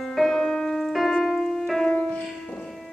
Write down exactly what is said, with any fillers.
(no speech)